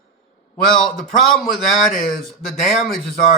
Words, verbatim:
Well, the problem with that is the damage is already